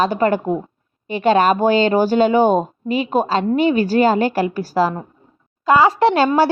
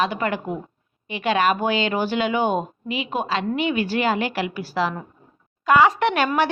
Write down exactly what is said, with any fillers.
బాధపడకు. ఇక రాబోయే రోజులలో నీకు అన్ని విజయాలే కల్పిస్తాను. కాస్త నెమ్మది